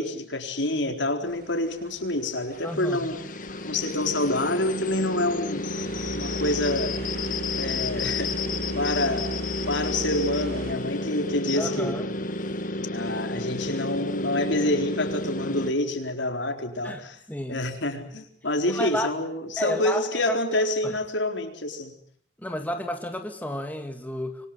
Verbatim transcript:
de caixinha e tal, eu também parei de consumir, sabe? Até uhum. por não, não ser tão saudável e também não é um, uma coisa é, para, para o ser humano. Minha mãe que, que diz uhum. que a, a gente não, não é bezerrinho para estar tá tomando leite, né, da vaca e tal. Sim. É, mas enfim, mas lá, são, são é, coisas que acontecem naturalmente, assim. Não, mas lá tem bastante opções, o,